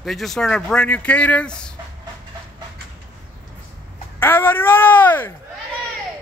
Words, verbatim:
They just learned a brand new cadence. Everybody ready?